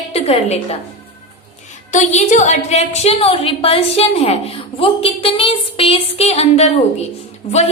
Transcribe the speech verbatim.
कर लेता। तो ये जो अट्रैक्शन और रिपल्शन है वो कितने स्पेस के अंदर होगी, वही